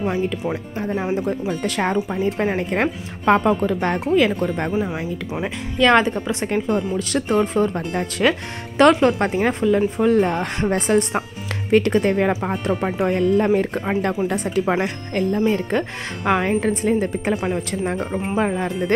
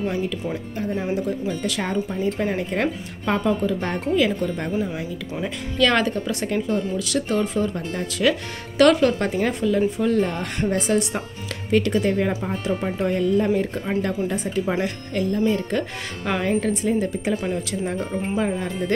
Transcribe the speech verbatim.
வாங்கிட்டு போனேன். அதை நான் வந்து உங்கள்கிட்ட ஷேரும் பண்ணியிருப்பேன்னு நினைக்கிறேன். பாப்பாவுக்கு ஒரு பேக்கும் எனக்கு ஒரு பேக்கும் நான் வாங்கிட்டு போனேன். ஏன் அதுக்கப்புறம் செகண்ட் ஃப்ளோர் முடிச்சுட்டு தேர்ட் ஃப்ளோர் வந்தாச்சு. தேர்ட் ஃப்ளோர் பார்த்தீங்கன்னா ஃபுல் அண்ட் ஃபுல் வெசல்ஸ் தான். வீட்டுக்கு தேவையான பாத்திரம் பண்டம் எல்லாமே இருக்குது. அண்டா குண்டா சட்டி பானை எல்லாமே இருக்குது. என்ட்ரன்ஸ்லேயே இந்த பித்தளை பானை வச்சுருந்தாங்க, ரொம்ப நல்லா இருந்தது.